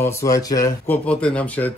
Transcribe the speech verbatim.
Słuchajcie, kłopoty nam się